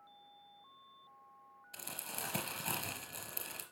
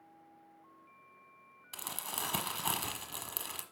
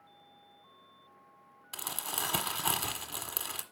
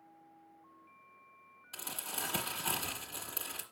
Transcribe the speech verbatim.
(no speech)